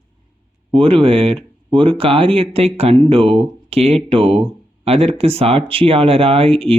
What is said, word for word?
ஒருவர் ஒரு காரியத்தை கண்டோ கேட்டோ அதற்கு சாட்சியாளராய்